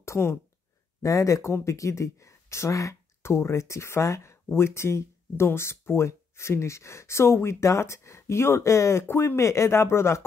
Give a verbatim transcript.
turn. Now they come begin to try to rectify waiting, don't spoil, finish. So with that, your uh, Queen May elder brother